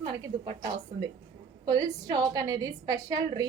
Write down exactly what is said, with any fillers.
మనకి దుపట్టా వస్తుంది. Full stock అనేది స్పెషల్ రీ